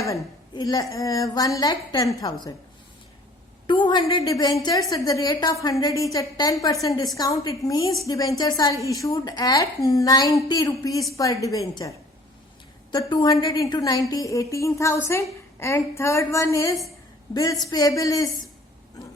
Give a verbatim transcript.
one lakh ten thousand. two hundred debentures at the rate of one hundred each at ten percent discount. It means debentures are issued at ninety rupees per debenture. So two hundred into ninety, eighteen thousand. And third one is bills payable is